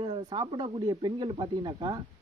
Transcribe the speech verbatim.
சாப்பிடக்கூடிய பெண்கள் பார்த்தீங்கன்னாக்கா